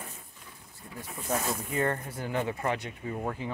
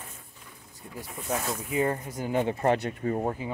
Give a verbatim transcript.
Let's get this put back over here. This is another project we were working on.